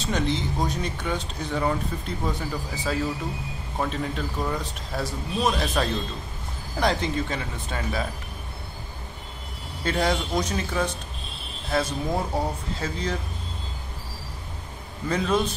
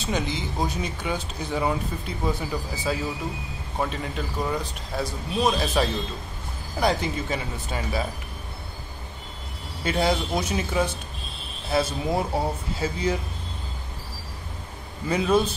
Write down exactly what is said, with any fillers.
Additionally, oceanic crust is around fifty percent of S I O two. Continental crust has more S I O two, and I think you can understand that. It has oceanic crust has more of heavier minerals